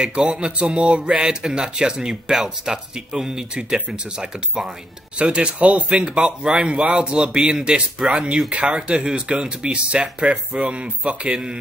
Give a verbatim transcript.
Her gauntlets are more red and that she has a new belt. That's the only two differences I could find. So this whole thing about Ryan Wilder being this brand new character who's going to be separate from fucking